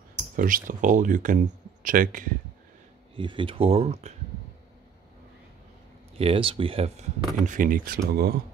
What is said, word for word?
First of all, you can check if it works. Yes, we have Infinix logo.